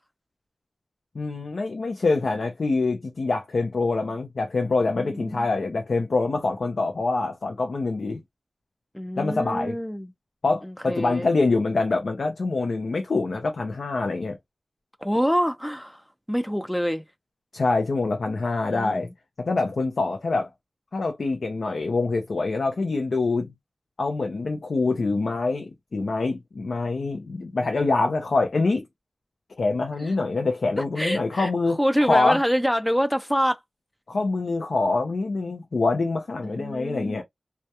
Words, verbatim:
อืม ไม่ ไม่เชิงขนาดนั้น คือจริง ๆ อยากเทิร์นโปรแหละมั้ง อยากเทิร์นโปร แต่ไม่ไปทีมชาติอะ อยากจะเทิร์นโปร แล้วมาสอนคนต่อ เพราะว่าสอนกอล์ฟมันเงินดี อืแล้วมันสบาย ม เพราะโอเค ปัจจุบันก็เรียนอยู่เหมือนกัน แบบมันก็ชั่วโมงหนึ่งไม่ถูกนะ ก็ พันห้า อะไรอย่างเงี้ย โอ้โฮ! ไม่ถูกเลย ใช่ ชั่วโมงละ พันห้า ได้ อืม แต่ถ้าแบบคนสอนแค่แบบ ถ้าเราตีเก่งหน่อย วงสวย ๆ เราแค่ยืนดู เอาเหมือนเป็นครูถือไม้ ถือไม้ ไม้ บรรทัดยาว ๆ ค่อย ๆ อันนี้ แขนมาทางนี้หน่อยนะ เดี๋ยวแขนลงตรงนี้หน่อย ข้อมือ ครูถือขอ ไม้บรรทัดยาว ๆ นึกว่าจะฟาด ข้อมือขอนิดหนึ่ง หัวดึงมาข้างหลังหน่อยได้ไหม อะไรอย่างเงี้ย